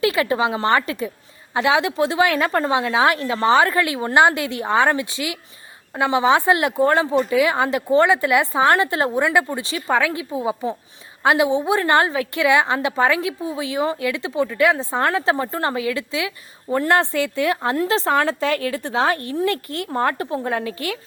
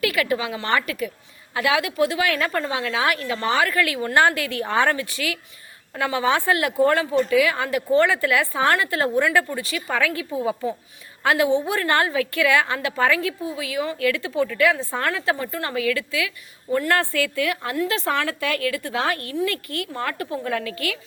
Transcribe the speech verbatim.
கட்டி கட்டுவாங்க மாட்டுக்கு. அதாவது பொதுவாக என்ன பண்ணுவாங்கன்னா, இந்த மார்கழி ஒன்றாம் தேதி ஆரம்பித்து நம்ம வாசலில் கோலம் போட்டு அந்த கோலத்தில் சாணத்தில் உருண்டை பிடிச்சி பரங்கிப்பூ வைப்போம். அந்த ஒவ்வொரு நாள் வைக்கிற அந்த பரங்கிப்பூவையும் எடுத்து போட்டுட்டு அந்த சாணத்தை மட்டும் நம்ம எடுத்து ஒன்றா சேர்த்து அந்த சாணத்தை எடுத்து தான் இன்னைக்கு மாட்டு பொங்கல் அன்னைக்கு